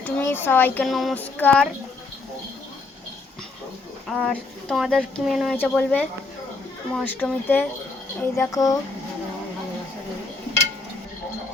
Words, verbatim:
তুমি সবাইকে নমস্কার। আর তোমাদের কি মেনু হয়েছে বলবে মহাষ্টমীতে। এই দেখো